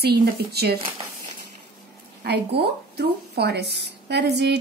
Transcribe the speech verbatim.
See in the picture. I go through forest. Where is it?